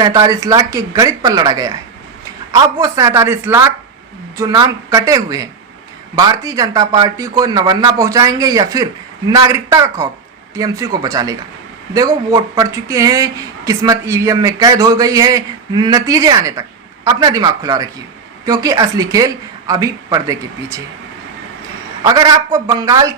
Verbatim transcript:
सैंतालीस लाख के गणित पर लड़ा गया है। अब वो सैंतालीस लाख जो नाम कटे हुए हैं भारतीय जनता पार्टी को नवन्ना पहुंचाएंगे या फिर नागरिकता का खौफ टीएमसी को बचा लेगा। देखो, वोट पड़ चुके हैं, किस्मत ईवीएम में कैद हो गई है, नतीजे आने तक अपना दिमाग खुला रखिए क्योंकि असली खेल अभी पर्दे के पीछे है। अगर आपको बंगाल